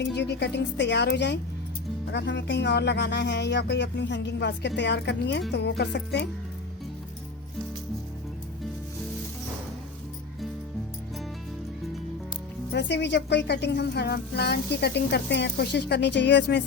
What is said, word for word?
जो कि कटिंग्स तैयार हो जाएं। अगर हमें कहीं और लगाना है या कोई अपनी हैंगिंग बास्केट तैयार करनी है तो वो कर सकते हैं। वैसे भी जब कोई कटिंग हम प्लांट की कटिंग करते हैं कोशिश करनी चाहिए उसमें